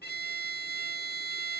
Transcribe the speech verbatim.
(no speech)